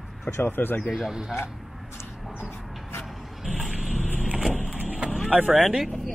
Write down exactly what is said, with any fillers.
Coachella feels like deja vu hat. Hi, for Andy?